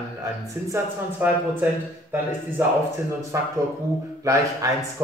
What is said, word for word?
einen Zinssatz von zwei Prozent, dann ist dieser Aufzinsungsfaktor Q gleich eins